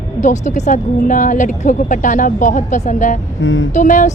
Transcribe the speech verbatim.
दोस्तों के साथ घूमना, लड़कियों को पटाना बहुत पसंद है, तो मैं